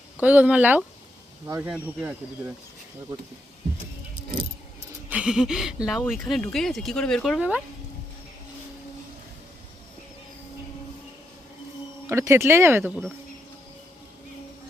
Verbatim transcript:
কই গো তোমার লাউ? লাউ এখানে ঢুকে আছে ভিতরে, বের করছি। লাউ এখানে ঢুকে গেছে, কি করে বের করবে এবার? ওটা থেতলে যাবে তো পুরো।